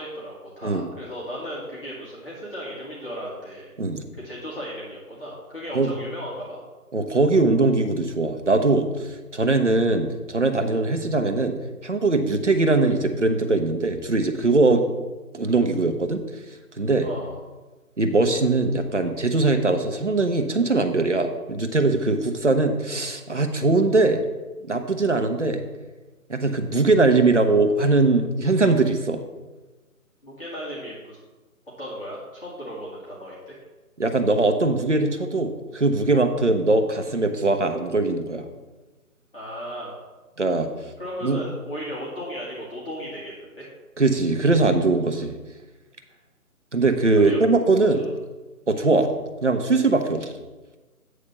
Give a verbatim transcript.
있더라고 다. 응. 그래서 나는 그게 무슨 헬스장 이름인 줄 알았는데 응. 그 제조사 이름이었구나. 그게 엄청 거, 유명한가 봐. 어, 거기 운동기구도 좋아. 나도 전에는, 전에 다니는 헬스장에는 한국의 뉴텍이라는 이제 브랜드가 있는데 주로 이제 그거 운동기구였거든? 근데 어. 이 머신은 약간 제조사에 따라서 성능이 천차만별이야. 뉴텍은 이제 그 국산은 아, 좋은데 나쁘진 않은데 약간 그 무게날림이라고 하는 현상들이 있어. 무게날림이 무슨 어떤 거야? 처음 들어보는 단어인데. 약간 너가 어떤 무게를 쳐도 그 무게만큼 너 가슴에 부하가 안 걸리는 거야. 아, 그러니까 무, 그러면은 오히려 운동이 아니고 노동이 되겠는데? 그지. 그래서 안 좋은 거지. 근데 그 그래요? 해먹고는 어 좋아. 그냥 술술박혀.